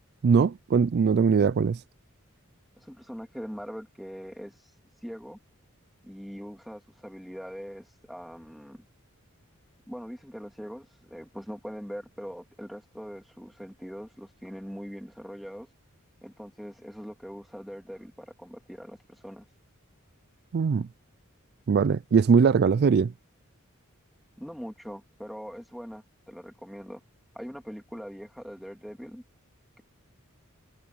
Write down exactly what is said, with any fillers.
¿No? Cuán- No tengo ni idea cuál es. Es un personaje de Marvel que es ciego y usa sus habilidades. am, bueno, dicen que los ciegos eh, pues no pueden ver, pero el resto de sus sentidos los tienen muy bien desarrollados. Entonces eso es lo que usa Daredevil para combatir a las personas. Mm, vale. Y es muy larga la serie. No mucho, pero es buena, te la recomiendo. Hay una película vieja de Daredevil